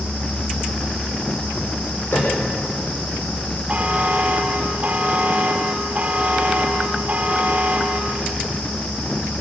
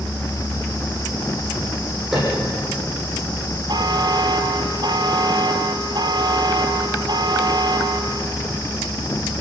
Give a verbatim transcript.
(no speech)